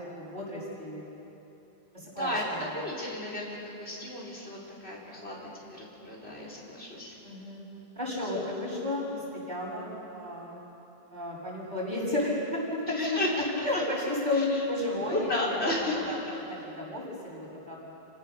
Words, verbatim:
эту бодрость и Да, просыпаешься это на дополнительный, наверное, такой стимул, если вот такая прохладная температура, да, я соглашусь. Мгм. Хорошо, вот ты вышла, постояла, а, а, понюхала ветер, почувствовала, что ты живой, Ну и да, тебе да. обратно надо ехать домов, если будет обратно.